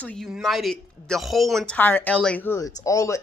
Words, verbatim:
to unite the whole entire L A hoods, all the